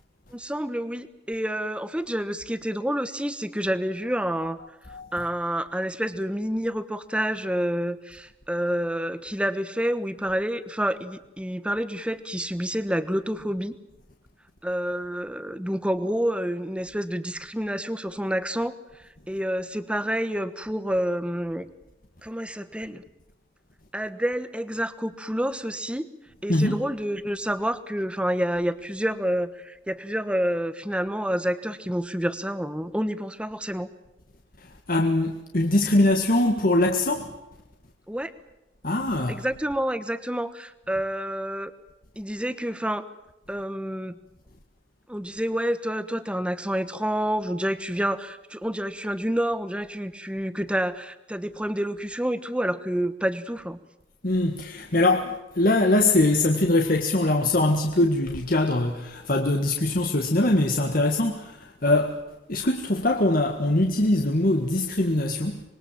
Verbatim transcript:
Il me semble, oui. Et euh, en fait, j'avais- ce qui était drôle aussi, c'est que j'avais vu un, un, un espèce de mini reportage euh, euh, qu'il avait fait où il parlait, enfin, il, il parlait du fait qu'il subissait de la glottophobie. Euh, donc en gros, euh, une espèce de discrimination sur son accent. Et euh, c'est pareil pour euh, comment elle s'appelle? Adèle Exarchopoulos aussi. Et c'est Mhm. drôle de, de savoir que, enfin, il y a, il y a plusieurs, euh, il y a plusieurs euh, finalement euh, acteurs qui vont subir ça. On on n'y pense pas forcément. Euh, une discrimination pour l'accent? Ouais, Ah, exactement, exactement. Euh, il disait que, enfin, euh, on disait ouais, toi, toi, t'as un accent étrange. On dirait que tu viens, tu- on dirait que tu viens du Nord. On dirait que tu, tu, que t'as, t'as des problèmes d'élocution et tout, alors que pas du tout. Enfin, hmm. Mais alors, là, là c'est, ça me fait une réflexion. Là, on sort un petit peu du, du cadre, euh, enfin, de discussion sur le cinéma, mais c'est intéressant. Euh, est-ce que tu trouves pas qu'on a, on utilise le mot discrimination